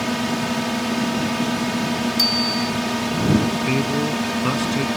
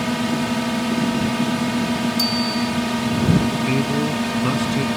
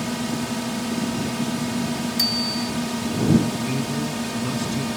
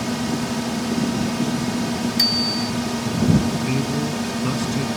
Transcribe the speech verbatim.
Able plus take